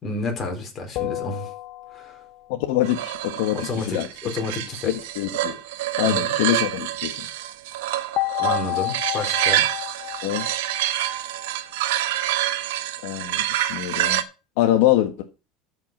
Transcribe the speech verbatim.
Ne tarz bir silah şimdi o? Otomatik, otomatik bir Otomatik, silah. otomatik tüfek. Aynen, keleş yapalım istiyorsun. Anladım. Başka? Evet. Ee, böyle. Araba alırdı.